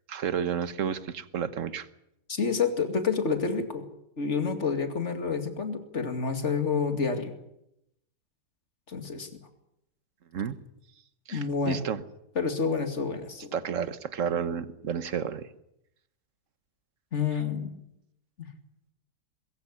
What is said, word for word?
pero yo no es que busque el chocolate mucho. Sí, exacto, porque el chocolate es rico y uno podría comerlo de vez en cuando, pero no es algo diario. Entonces, no. Ujú. Listo, Bueno, pero estuvo buena, estuvo buena, estuvo está buena. claro, está claro el vencedor ahí. Mm.